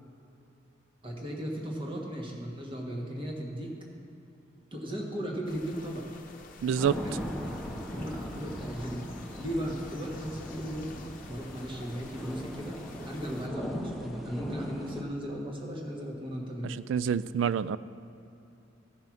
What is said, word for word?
هتلاقي كده في طفرات ماشي مالناش دعوه بيها، لكن هي تديك زي الكوره كده بتديك طبعا بالظبط. دي بقى معلش انا لو عايز اروح ممكن اعمل نفسي انزل اربع ساعات عشان انزل اتمرن عشان تنزل تتمرن. اه